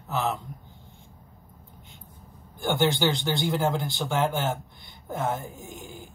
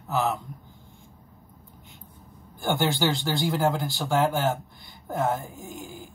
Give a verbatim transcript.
Um, there's there's there's even evidence of that. Uh, uh,